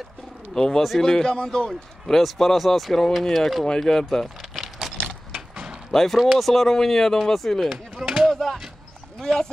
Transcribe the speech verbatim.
Domnul Vasiliu, vrea să parasească România acum, e gata. Dar e frumos la România, domnul Vasile. E frumos, dar nu ia să